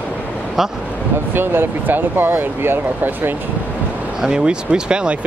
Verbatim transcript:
Huh? I have a feeling that if we found a car, it would be out of our price range. I mean, we we spent like